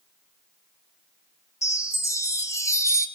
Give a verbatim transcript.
(no speech)